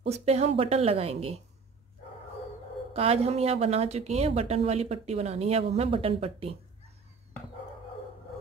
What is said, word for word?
उस पर हम बटन लगाएंगे। काज हम यहाँ बना चुकी हैं, बटन वाली पट्टी बनानी है अब हमें बटन पट्टी।